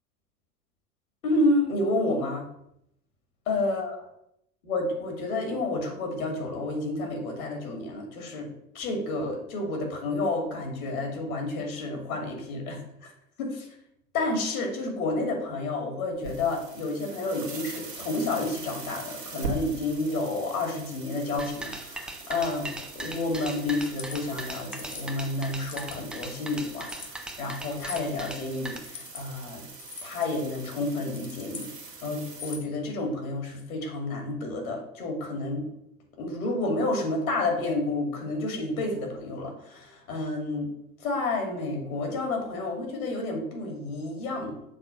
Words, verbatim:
嗯，你问我吗？呃，我我觉得，因为我出国比较久了，我已经在美国待了九年了，就是这个，就我的朋友感觉就完全是换了一批人。但是就是国内的朋友，我会觉得有一些朋友已经是从小一起长大的，可能已经有二十几年的交情。嗯，我们彼此互相了解，我们能说很多心里话，然后他也了解你，呃，他也能充分理解你。呃，我觉得这种朋友是非常难得的，就可能如果没有什么大的变故，可能就是一辈子的朋友了。嗯，在美国交的朋友，我会觉得有点不一样。